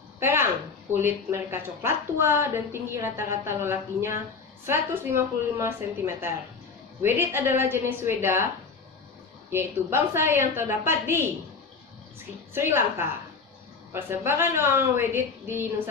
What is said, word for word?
Terang, kulit mereka coklat tua dan tinggi rata-rata lelakinya seratus lima puluh lima sentimeter. Wedit adalah jenis Weda, yaitu bangsa yang terdapat di Sri Lanka. Persebaran orang Wedit di Nusantara